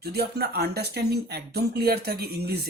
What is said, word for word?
যদি আপনার আন্ডারস্ট্যান্ডিং একদম ক্লিয়ার থাকে ইংলিশে